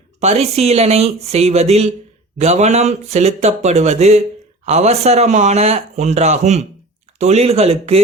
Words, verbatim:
பரிசீலனை செய்வதில் கவனம் செலுத்தப்படுவது அவசரமான ஒன்றாகும். தொழில்களுக்கு